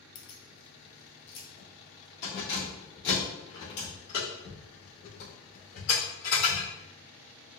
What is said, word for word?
(no speech)